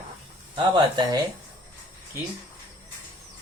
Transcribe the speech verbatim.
अब आता है कि